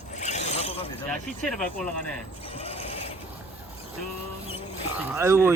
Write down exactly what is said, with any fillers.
야, 시체를 밟고 올라가네. 아이고.